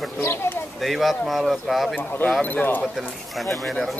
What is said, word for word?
ദൈവാത്മാവ് പ്രാവിൻ പ്രാവിന്റെ രൂപത്തിൽ തന്റെ മേൽ ഇറങ്ങി